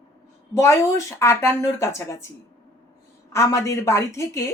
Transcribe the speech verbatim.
বয়স আটান্নর কাছাকাছি। আমাদের বাড়ি থেকে